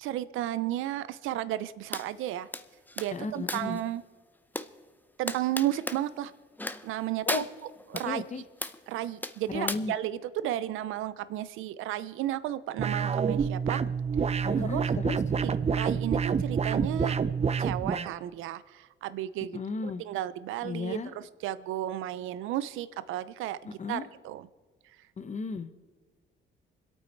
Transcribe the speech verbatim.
ceritanya secara garis besar aja ya, dia itu Mhm tentang mhm. tentang musik banget lah. Namanya tuh Oh, oke Rai oke. Rai. Jadi Rahmat Rai. Jali itu tuh dari nama lengkapnya si Rai ini, aku lupa nama lengkapnya siapa. Terus si Rai ini tuh ceritanya cewek kan dia, A B G gitu, Mhm. tinggal di Bali, Iya. terus jago main musik, apalagi kayak gitar Mhm. gitu. Mhm.